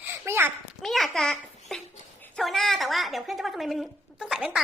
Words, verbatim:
ไม่อยากไม่อยากจะโชว์หน้าแต่ว่าเดี๋ยวเพื่อนจะว่าทำไมมันต้องใส่แว่นตา